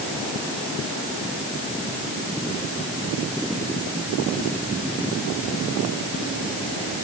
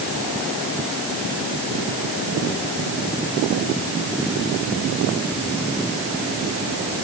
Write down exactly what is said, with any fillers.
(no speech)